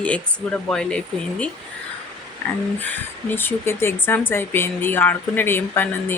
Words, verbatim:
Eggs కూడా boil అయిపోయింది. And నిషుకి అయితే ఎగ్జామ్స్ అయిపోయింది, ఆడుకునేది ఏం పని ఉంది